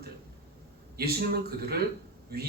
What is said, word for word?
예수님은 그들을